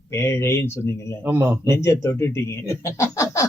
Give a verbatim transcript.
பேழைன்னு சொன்னீங்கல்ல, நெஞ்ச தொட்டுட்டீங்க.